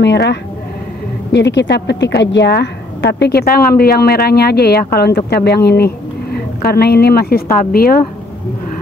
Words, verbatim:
merah. Jadi kita petik aja, tapi kita ngambil yang merahnya aja ya kalau untuk cabai yang ini, karena ini masih stabil.